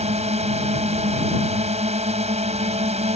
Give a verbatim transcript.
(no speech)